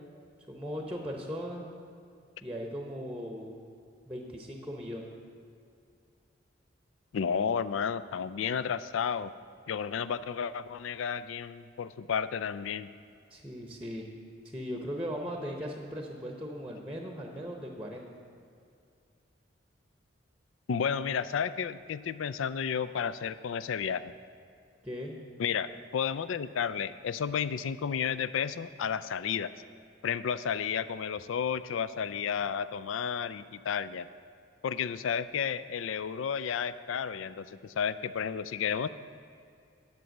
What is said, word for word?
Somos ocho personas y hay como veinticinco millones. No, hermano, estamos bien atrasados. Yo creo que nos va a tocar poner cada quien por su parte también. Sí, sí, sí, yo creo que vamos a tener que hacer un presupuesto como al menos, al menos de cuarenta. Bueno, mira, ¿sabes qué, qué estoy pensando yo para hacer con ese viaje? ¿Qué? Mira, podemos dedicarle esos veinticinco millones de pesos a las salidas. Por ejemplo, a salir a comer los ocho, a salir a, a tomar y, y tal, ya. Porque tú sabes que el euro ya es caro, ya. Entonces tú sabes que, por ejemplo, si queremos